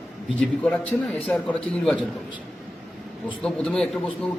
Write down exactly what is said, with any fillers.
BJP করাচ্ছে না, SIR করাচ্ছে নির্বাচন কমিশন। প্রশ্ন প্রথমে একটা প্রশ্ন